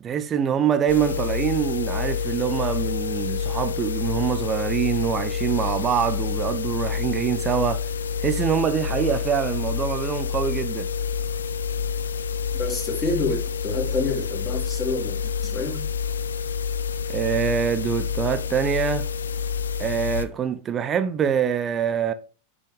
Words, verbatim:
تحس ان هم دايما طالعين، عارف اللي هم من صحاب من هم صغيرين وعايشين مع بعض وبيقضوا رايحين جايين سوا. تحس ان هم دي حقيقة فعلا، الموضوع ما بينهم قوي جدا. بس في دويتوهات تانية بتحبها في السينما المصرية؟ آه، دوتوهات تانية. آه، كنت بحب آه